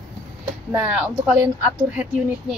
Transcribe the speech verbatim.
Nah, untuk kalian atur head unitnya